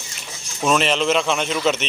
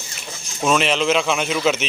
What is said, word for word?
उन्होंने एलोवेरा खाना शुरू कर दी।